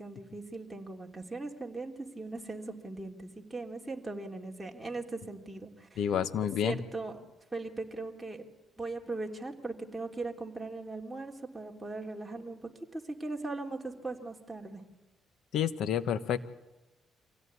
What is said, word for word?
difícil, tengo vacaciones pendientes y un ascenso pendiente, así que me siento bien en ese, en este sentido. Y vas muy Por bien. cierto, Felipe, creo que voy a aprovechar porque tengo que ir a comprar el almuerzo para poder relajarme un poquito. Si quieres, hablamos después, más tarde. Sí, estaría perfecto.